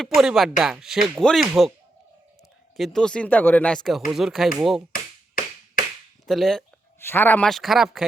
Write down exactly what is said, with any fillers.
পরিবারটা সে গরিব হোক কিন্তু চিন্তা করে না আজকে হুজুর খাইব তাহলে সারা মাস খারাপ খাই